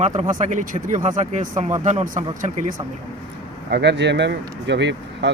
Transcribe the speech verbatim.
मातृभाषा के लिए क्षेत्रीय भाषा के संवर्धन और संरक्षण के लिए शामिल होंगे। अगर जेएमएम जो भी